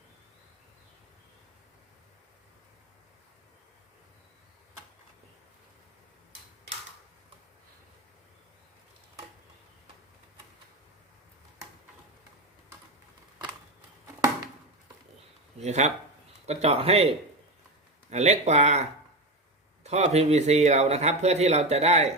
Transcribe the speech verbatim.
นี่ครับก็เจาะให้เล็กกว่าท่อ พี วี ซี เรานะครับเพื่อที่เราจะได้